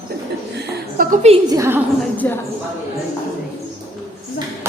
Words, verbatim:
Aku pinjam aja.